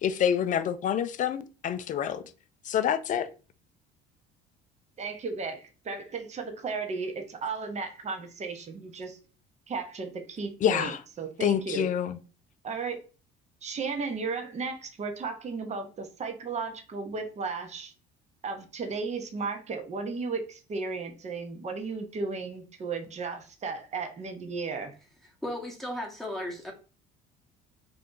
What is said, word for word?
If they remember one of them, I'm thrilled. So that's it. Thank you, Vic. Thanks for the clarity. It's all in that conversation. You just captured the key point. Yeah, so thank, thank you. you. All right. Shannon, you're up next. We're talking about the psychological whiplash of today's market. What are you experiencing? What are you doing to adjust at, at mid-year? Well, we still have sellers